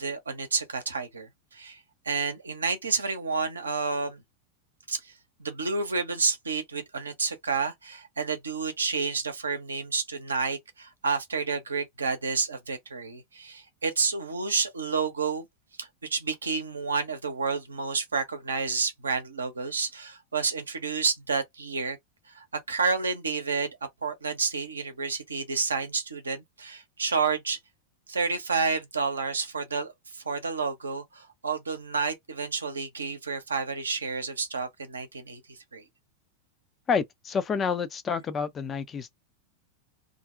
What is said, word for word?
the Onitsuka Tiger. And in nineteen seventy-one, um, the Blue Ribbon split with Onitsuka, and the duo changed the firm names to Nike after the Greek goddess of victory. Its whoosh logo, which became one of the world's most recognized brand logos, was introduced that year. A Carolyn David, a Portland State University design student, charged thirty-five dollars for the for the logo, although Knight eventually gave her five hundred shares of stock in nineteen eighty-three. Right. So for now, let's talk about the Nike's